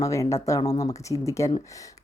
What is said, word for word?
വേണ്ടാത്തതാണോ എന്ന് നമുക്ക് ചിന്തിക്കാൻ